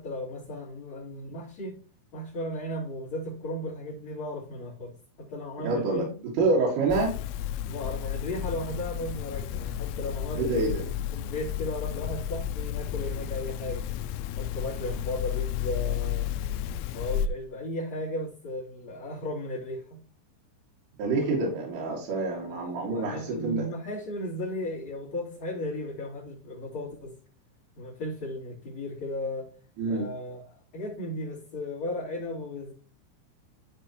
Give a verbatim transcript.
لو مثلا المحشي محشي ورق العنب وزيت الكرنب والحاجات دي بعرف منها خالص، حتى لو عملنا بجد والله بالبيت بتقرف منها؟ بعرف يعني الريحة لوحدها برضه راجع يعني، حتى لو ايه عملت ده ايه ده؟ في البيت كده أروح لواحد صاحبي ناكل هناك أي حاجة، أطلب أكل من بره بيتزا معرفش عيش أي حاجة، بس أهرب من الريحة. ده ليه كده؟ يعني اصل يعني مع- عمري ما حسيت ان المحاشي بالنسبة لي هي بطاطس، حاجات غريبة كده، محدش بطاطس فلفل كبير كده، مم. آه، حاجات من دي، بس ورق عنب